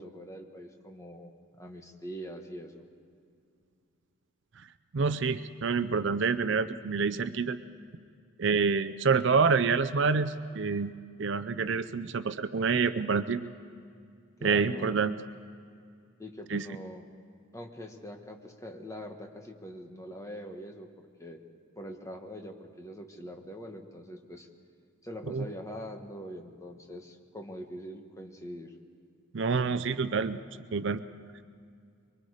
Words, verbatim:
fuera del país como a mis tías y eso. No, sí, no, lo importante es tener a tu familia ahí cerquita. Eh, sobre todo ahora, Día de las Madres, que, que vas a querer esto, o sea, pasar con ella, compartir, eh, es Claro, no. importante. Y que Sí, pues sí. no, aunque esté acá, pues ca- la verdad casi pues no la veo y eso, porque por el trabajo de ella, porque ella es auxiliar de vuelo, entonces pues se la pasa viajando y entonces como difícil coincidir. No, no, sí, total, total.